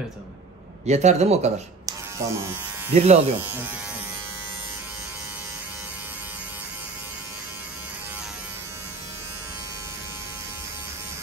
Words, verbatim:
Evet abi. Yeter değil mi o kadar? Tamam. Birli alıyorum. Evet, evet.